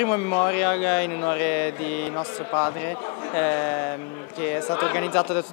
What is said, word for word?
Prima memorial in onore di nostro padre, eh, che è stato organizzato da tutti